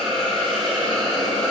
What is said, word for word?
(no speech)